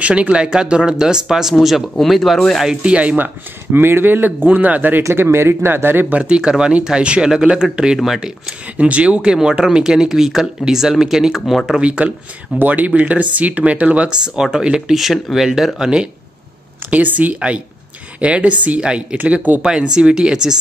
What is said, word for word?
શૈક્ષણિક લાયકાત ધોરણ દસ પાસ મુજબ ઉમેદવારોએ આઈટીઆઈમાં મેળવેલ ગુણના આધારે એટલે કે મેરિટના આધારે ભરતી કરવાની થાય છે અલગ અલગ ટ્રેડ માટે, જેવું કે motor mechanic vehicle, diesel mechanic, motor vehicle, body builder, seat metal works, auto electrician, welder અને એસીઆઈ એડ સીઆઈ એટલે કે કોપા, એનસીવીટી, એચએસ